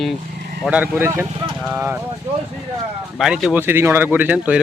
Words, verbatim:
order করেছেন আর বাড়িতে বসে দিন অর্ডার করেছেন তো